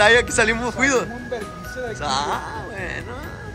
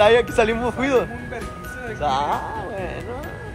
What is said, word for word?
Ay, aquí salimos cuidos. Ah, bueno.